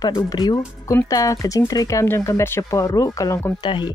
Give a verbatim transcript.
pat ubriu kumta kajing trai kam jang kamer chaporu kalong kumtahi